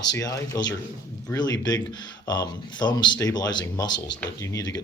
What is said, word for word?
Those are really big um, thumb stabilizing muscles that you need to get